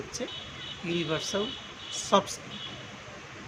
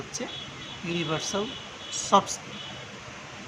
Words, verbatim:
হচ্ছে universal soft skill.